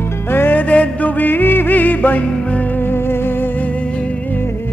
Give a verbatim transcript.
ed è dove viva in me.